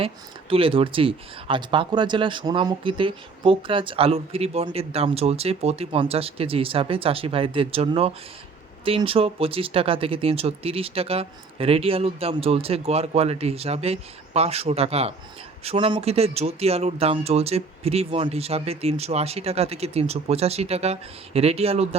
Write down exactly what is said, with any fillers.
তুলে ধরছি। আজ বাঁকুড়া জেলার সোনামুখীতে পোকরাজ আলুর ফ্রি বন্ডের দাম চলছে প্রতি পঞ্চাশ কেজি হিসাবে চাষি ভাইদের জন্য তিনশো পঁচিশ টাকা থেকে তিনশো তিরিশ টাকা। রেডি আলুর দাম চলছে গড় কোয়ালিটি হিসাবে পাঁচশো টাকা। সোনামুখীতে জ্যোতি আলুর দাম চলছে ফ্রি বন্ড হিসাবে তিনশো আশি টাকা থেকে তিনশো পঁচাশি টাকা। রেডি আলুর দাম